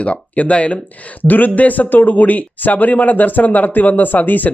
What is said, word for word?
എന്തായാലും ദുരുദ്ദേശത്തോടുകൂടി ശബരിമല ദർശനം നടത്തി വന്ന സതീശൻ